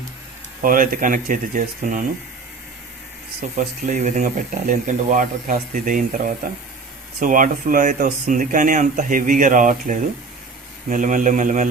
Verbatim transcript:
Power అయితే connect అయితే చేస్తున్నాను. సో ఫస్ట్లో ఈ విధంగా పెట్టాలి, ఎందుకంటే వాటర్ కాస్త ఇది అయిన తర్వాత సో వాటర్ ఫ్లో అయితే వస్తుంది, కానీ అంత హెవీగా రావట్లేదు. మెల్లమెల్ల మెల్లమెల్ల